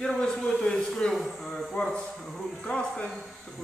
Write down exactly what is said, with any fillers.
Первый слой, то есть скрыл кварц грунт краской.